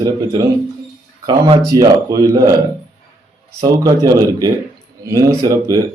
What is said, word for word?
சிறப்புத்திறன் காமாட்சியா கோயிலில் சவுக்காத்தியாவில் இருக்குது. மிகவும் சிறப்பு.